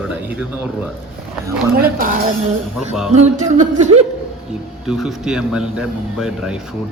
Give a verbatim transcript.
ഇരുന്നൂറ് രൂപ നമ്മൾ ടു ഫിഫ്റ്റി എം എല്ലിന്റെ മുംബൈ ഡ്രൈ ഫ്രൂട്ട്